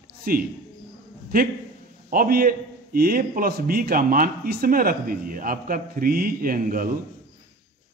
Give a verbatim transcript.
सी। ठीक, अब ये ए प्लस बी का मान इसमें रख दीजिए, आपका थ्री एंगल